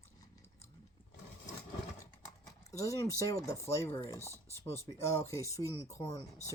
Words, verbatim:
It doesn't even say what the flavor is. It's supposed to be. Oh, okay, sweetened corn.